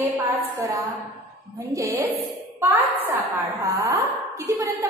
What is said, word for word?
पाच करा म्हणजेच पाचचा पाढा कितीपर्यंत